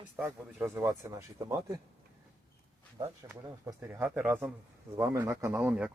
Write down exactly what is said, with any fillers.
Ось так будуть розвиватися наші томати. Далі будемо спостерігати разом з вами на каналом, як